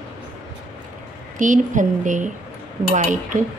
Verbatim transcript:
तीन फंदे वाइट